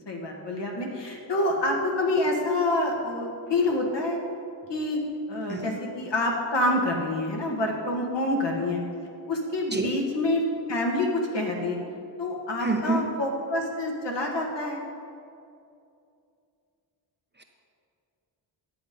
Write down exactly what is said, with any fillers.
सही बात बोली आपने। तो आपको कभी ऐसा अ, फ़ील होता है कि अ, जैसे कि आप काम कर रही हैं, है ना? वर्क फ्रॉम होम कर रही हैं, उसके जी। बीच में फैमिली कुछ कह दे, तो हुँ, आपका हुँ। फ़ोकस चला जाता है?